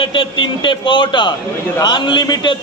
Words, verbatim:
তিনটে পরোটা আনলিমিটেড